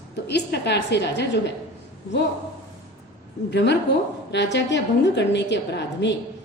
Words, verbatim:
तो इस प्रकार से राजा जो है वो भ्रमर को राजा के भंग करने के अपराध में